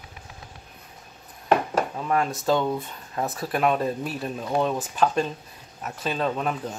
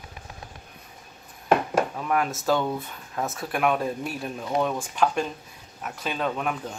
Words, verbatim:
I'm on the stove. I was cooking all that meat and the oil was popping. I cleaned up when I'm done.